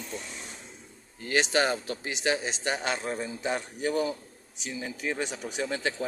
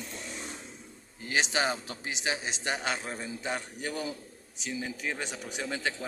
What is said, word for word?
Y esta autopista está a reventar. Llevo, sin mentirles, aproximadamente